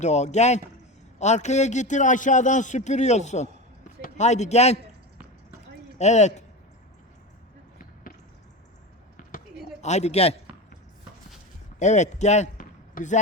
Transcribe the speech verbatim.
O gel. Arkaya getir, aşağıdan süpürüyorsun. Haydi gel. Evet. Haydi gel. Evet gel. Güzel.